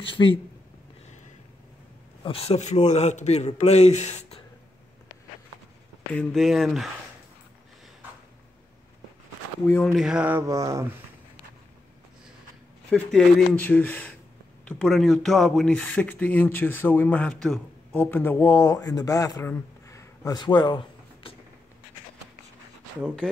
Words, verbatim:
Six feet of subfloor that has to be replaced. And then we only have uh, fifty-eight inches to put a new tub. We need sixty inches, so we might have to open the wall in the bathroom as well. Okay.